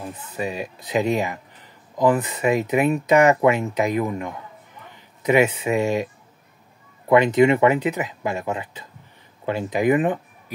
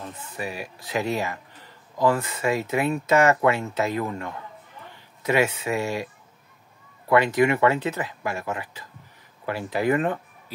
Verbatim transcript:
once, sería once y treinta, cuarenta y uno, trece, cuarenta y uno y cuarenta y tres, vale, correcto, cuarenta y uno